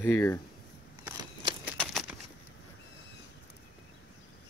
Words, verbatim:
here.